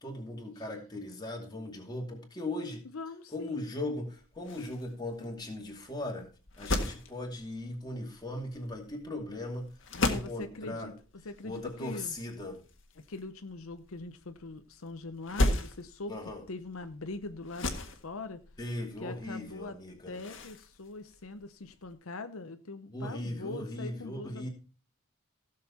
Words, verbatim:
todo mundo caracterizado, vamos de roupa, porque hoje, vamos, como, o jogo, como o jogo é contra um time de fora, a gente pode ir com uniforme que não vai ter problema você encontrar acredita, você acredita outra torcida. Aquele último jogo que a gente foi pro São Januário, você soube uhum. que teve uma briga do lado de fora, teve, que horrível, acabou amiga. Até pessoas sendo assim espancadas. Eu tenho um horrível, pavor de sair com horrível.